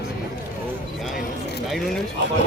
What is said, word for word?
Oh, yeah, I know. I know.